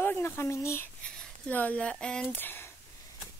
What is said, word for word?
Tawag na kami ni Lola and